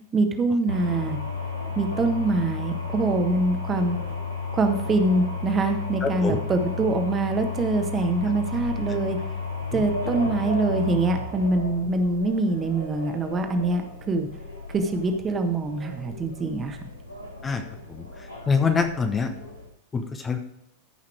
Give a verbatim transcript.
มีทุ่งนามีต้นไม้ โอ้โฮ มันความ ความฟินนะคะ ในกครับารแบบเปิผม ดประตูออกมาแล้วเจอแสงธรรมชาติเลย เจอต้นไม้เลย อย่างเงี้ย มัน มัน มันไม่มีในเมืองอะ เราว่าอันเนี้ยคือ คือชีวิตที่เรามองหาจริง ๆ อะค่ะ อา ครับผม แสดงว่า ณ ตอนเนี้ย คุณก็ใช้